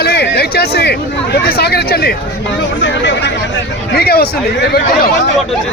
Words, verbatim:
దయచేసి కొద్దిగా సహకరించండి, మీకే వస్తుంది.